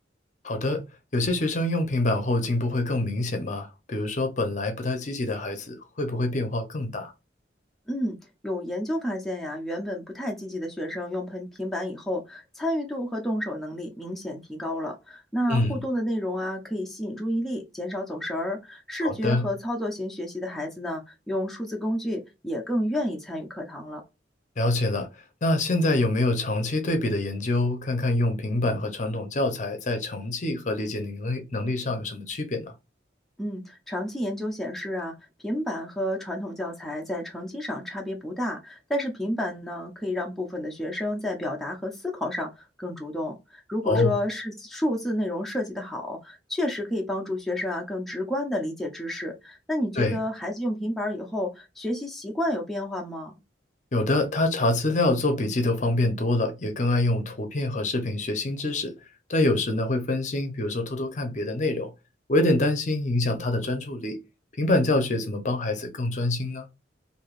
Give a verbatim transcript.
好的，有些学生用平板后进步会更明显吗？比如说，本来不太积极的孩子，会不会变化更大？嗯，有研究发现呀，原本不太积极的学生用平平板以后，参与度和动手能力明显提高了。那互嗯，动的内容啊，可以吸引注意力，减少走神儿。视觉好的，和操作型学习的孩子呢，用数字工具也更愿意参与课堂了。了解了。那现在有没有长期对比的研究，看看用平板和传统教材在成绩和理解能力能力上有什么区别呢？嗯，长期研究显示啊，平板和传统教材在成绩上差别不大，但是平板呢，可以让部分的学生在表达和思考上更主动。如果哦，说是数字内容设计的好，确实可以帮助学生啊更直观的理解知识。那你觉对，得孩子用平板儿以后，学习习惯有变化吗？有的，他查资料、做笔记都方便多了，也更爱用图片和视频学新知识。但有时呢会分心，比如说偷偷看别的内容，我有点担心影响他的专注力。平板教学怎么帮孩子更专心呢？